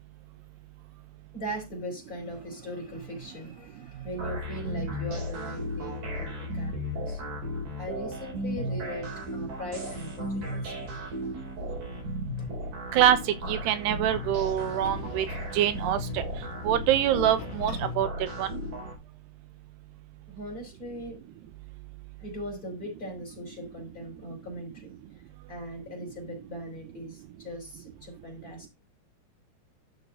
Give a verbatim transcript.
That's the best kind of historical fiction, when you feel like you are right there with the characters. I recently reread uh, Pride and Prejudice. Classic, you can never go wrong with Jane Austen. What do you love most about that one? Honestly, it was the wit and the social contem- uh, commentary, and Elizabeth Bennet is just such a fantastic.